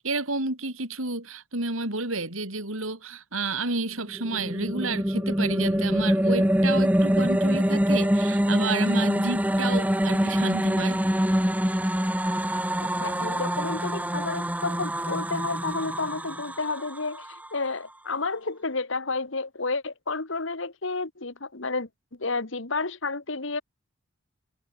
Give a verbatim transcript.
এরকম কি কিছু তুমি আমায় বলবে যে যেগুলো আহ, আমি সব সময় রেগুলার খেতে পারি, যাতে আমার ওয়েটটাও একটু কন্ট্রোলে থাকে, আবার আমার জিভটাও আর কি শান্তি পায়। এরকম যদি খাবারের কথা বলতে হয় তাহলে তো আমাকে বলতে হবে যে আহ, আমার ক্ষেত্রে যেটা হয় যে ওয়েট কন্ট্রোলে রেখে জিভা মানে আহ, জিহ্বার শান্তি দিয়ে